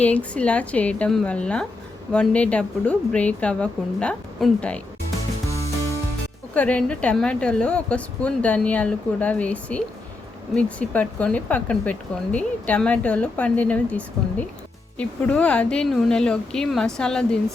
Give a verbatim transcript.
Eggs ఇలా చేయటం వల్ల వండేటప్పుడు బ్రేక్ అవ్వకుండా ఉంటాయి. ఒక రెండు టమాటోలు, ఒక స్పూన్ ధనియాలు కూడా వేసి మిక్సీ పట్టుకొని పక్కన పెట్టుకోండి. టమాటోలు పండినవి తీసుకోండి. ఇప్పుడు అదే నూనెలోకి మసాలా దినుసులు